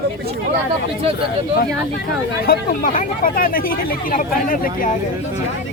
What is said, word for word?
यहाँ लिखा हुआ है, आपको महान पता नहीं है लेकिन आप बैनर लेके आ गए।